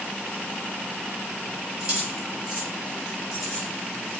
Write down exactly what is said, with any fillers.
(no speech)